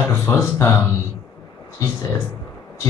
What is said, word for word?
The first um, she says, she